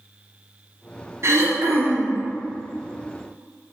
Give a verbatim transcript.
(no speech)